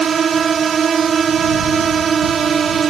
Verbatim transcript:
(no speech)